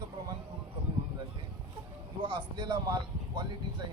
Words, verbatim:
प्रमाण खूप कमी होऊन जाते. जो असलेला माल क्वालिटीचा